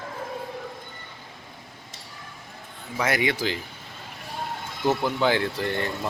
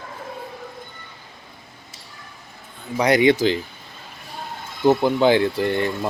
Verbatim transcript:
बाहेर येतोय, तो पण बाहेर येतोय.